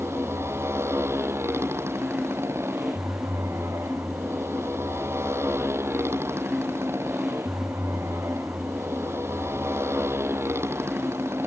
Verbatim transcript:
(no speech)